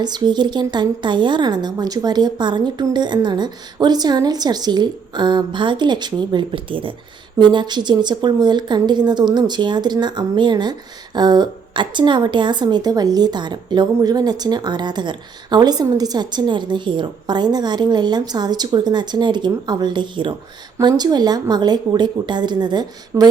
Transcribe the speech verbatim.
സ്വീകരിക്കാൻ താൻ തയ്യാറാണെന്ന് മഞ്ജു വാര്യർ പറഞ്ഞിട്ടുണ്ട് എന്നാണ് ഒരു ചാനൽ ചർച്ചയിൽ ഭാഗ്യലക്ഷ്മി വെളിപ്പെടുത്തിയത്. മീനാക്ഷി ജനിച്ചപ്പോൾ മുതൽ കണ്ടിരുന്നതൊന്നും ചെയ്യാതിരുന്ന അമ്മയാണ്. അച്ഛനാവട്ടെ ആ സമയത്ത് വലിയ താരം, ലോകം മുഴുവൻ അച്ഛന് ആരാധകർ. അവളെ സംബന്ധിച്ച് അച്ഛനായിരുന്നു ഹീറോ. പറയുന്ന കാര്യങ്ങളെല്ലാം സാധിച്ചു കൊടുക്കുന്ന അച്ഛനായിരിക്കും അവളുടെ ഹീറോ. മഞ്ജു അല്ല മകളെ കൂടെ കൂട്ടാതിരുന്നത്.